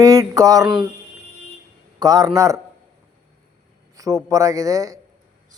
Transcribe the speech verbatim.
Sweet corn corner super ಆಗಿದೆ.